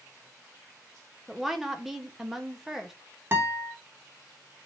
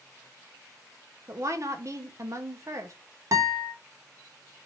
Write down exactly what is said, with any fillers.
But why not be among the first?